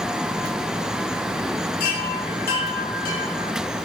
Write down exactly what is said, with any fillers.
(no speech)